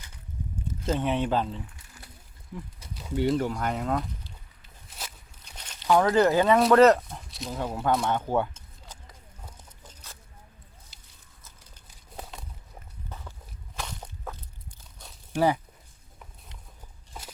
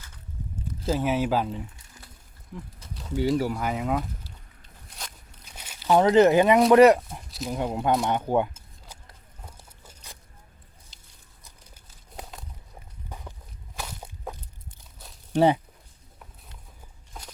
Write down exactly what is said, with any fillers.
จะไงบ้านหนึ่งบีนดมหายอย่างเนาะเอาเด้อเห็นยังบ่เด้อลงครับผมพาหมาครัวแน่